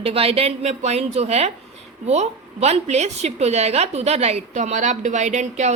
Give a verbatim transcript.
Dividend में point जो है वो वन प्लेस शिफ्ट हो जाएगा टू द राइट। तो हमारा अब डिवाइडेंड क्या